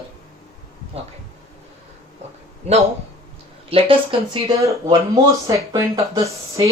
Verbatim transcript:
Okay. Okay. Now, let us consider one more segment of the same